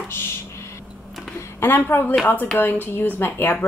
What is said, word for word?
And I'm probably also going to use my airbrush